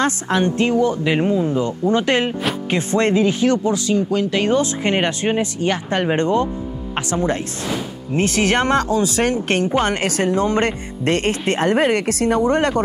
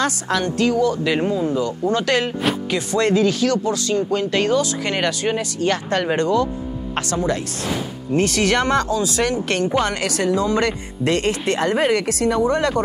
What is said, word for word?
más antiguo del mundo, un hotel que fue dirigido por cincuenta y dos generaciones y hasta albergó a samuráis. Nishiyama Onsen Kenkwan es el nombre de este albergue que se inauguró en la